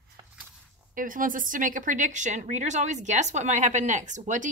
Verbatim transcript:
It wants us to make a prediction. Readers always guess what might happen next. What do